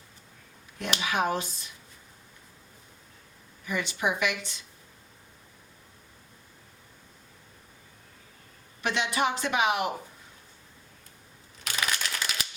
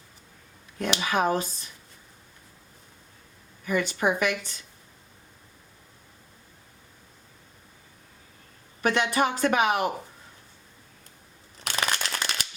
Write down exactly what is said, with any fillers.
We have house. Hertz perfect. But that talks about